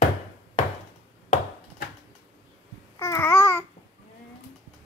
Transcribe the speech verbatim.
(no speech)